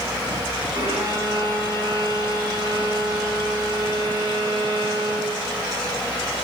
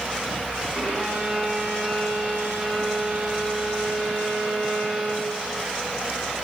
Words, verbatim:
(no speech)